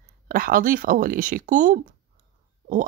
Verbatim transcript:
رح أضيف أول إشي كوب